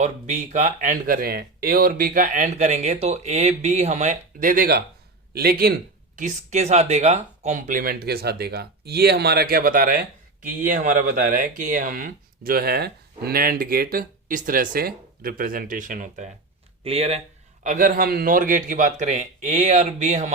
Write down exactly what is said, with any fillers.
और बी का एंड कर रहे हैं, ए और बी का एंड करेंगे तो ए बी हमें दे देगा, लेकिन किसके साथ देगा? कॉम्प्लीमेंट के साथ देगा। ये हमारा क्या बता रहा है कि ये हमारा बता रहा है कि ये हम जो है नैंड गेट इस तरह से रिप्रेजेंटेशन होता है। क्लियर है? अगर हम नॉर गेट की बात करें, ए और बी हम